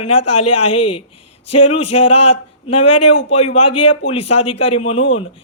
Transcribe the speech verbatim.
करण्यात आले आहे। सेलू शहरात नव्याने उपविभागीय पोलीस अधिकारी म्हणून